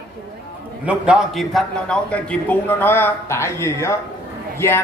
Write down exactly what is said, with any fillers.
Lúc đó Kim Khách nó nói, cái Kim Cú nó nói á, tại vì á Giang